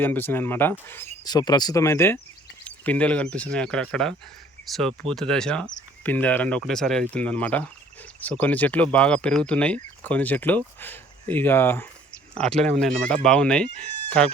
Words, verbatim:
కనిపిస్తున్నాయి అనమాట. సో ప్రస్తుతం అయితే పిందెలు కనిపిస్తున్నాయి అక్కడక్కడ. సో పూత దశ పిందె రెండు ఒకటేసారి అవుతుంది అనమాట. సో కొన్ని చెట్లు బాగా పెరుగుతున్నాయి, కొన్ని చెట్లు ఇక అట్లనే ఉన్నాయి అన్నమాట, బాగున్నాయి. కాకపోతే